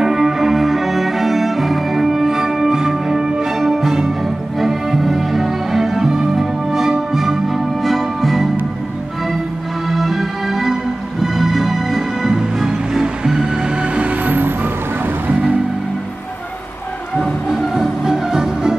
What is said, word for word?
(no speech)